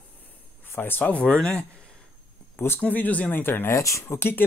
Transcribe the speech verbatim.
Faz favor, né? Busca um videozinho na internet. O que que